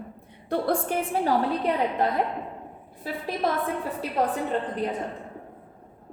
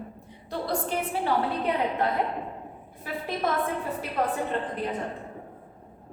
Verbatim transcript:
तो उस केस में नॉर्मली क्या रहता है, फिफ्टी परसेंट फिफ्टी परसेंट रख दिया जाता है।